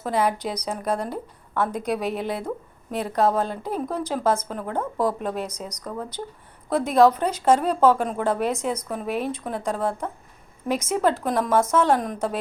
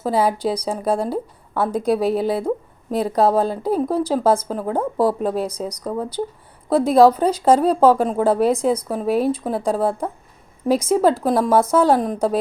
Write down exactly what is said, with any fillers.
పసుపుని యాడ్ చేశాను కదండి, అందుకే వేయలేదు. మీరు కావాలంటే ఇంకొంచెం పసుపును కూడా పోపులో వేసేసుకోవచ్చు. కొద్దిగా ఫ్రెష్ కరివేపాకును కూడా వేసేసుకొని వేయించుకున్న తర్వాత మిక్సీ పట్టుకున్న మసాలానంతా